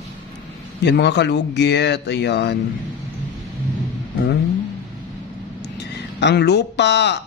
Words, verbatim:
Yan mga kalugit, ayan. Hmm. Ang lupa